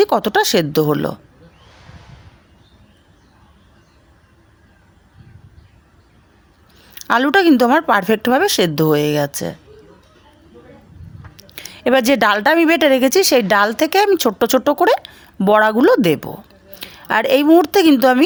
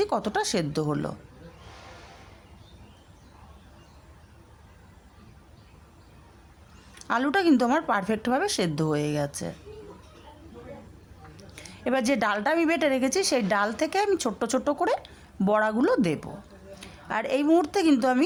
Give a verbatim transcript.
কতটা সেদ্ধ হলো। আলুটা কিন্তু আমার পারফেক্টভাবে সেদ্ধ হয়ে গেছে। এবার যে ডালটা আমি বেটে রেখেছি সেই ডাল থেকে আমি ছোট্ট ছোট্ট করে বড়াগুলো দেব। আর এই মুহূর্তে কিন্তু আমি